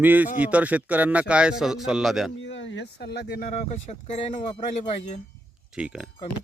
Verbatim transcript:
मी इतर शेतकऱ्यांना काय सल्ला द्या? मी हेच सल्ला देणार आहोत की शेतकऱ्यांना वापरायला पाहिजे. ठीक आहे. कमी